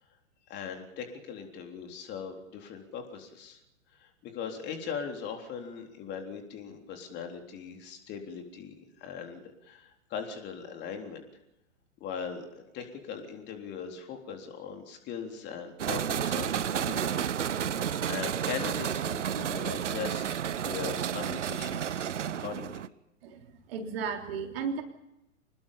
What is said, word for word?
and technical interviews serve different purposes because H R is often evaluating personality, stability, and cultural alignment, while technical interviewers focus on skills and problem solving, and candidates test their communication accordingly. Exactly. And